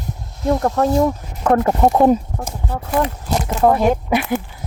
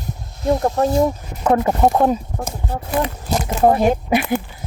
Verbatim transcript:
ยุ่งกับพ่อยุ่งคนกับพ่อคนคนกับพ่อคนเห็ดกับพ่อเห็ด